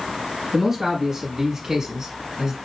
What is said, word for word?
The most obvious of these cases is